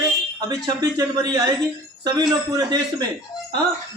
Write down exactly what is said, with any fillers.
अभी छब्बीस जनवरी आएगी, सभी लोग पूरे देश में हाँ